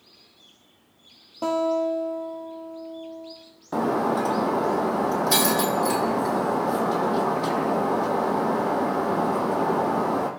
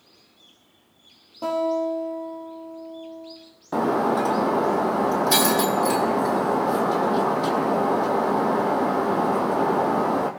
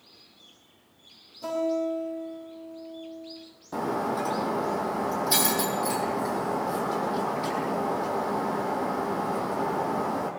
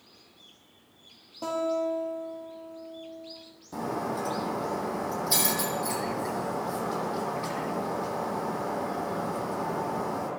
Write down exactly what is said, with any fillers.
(no speech)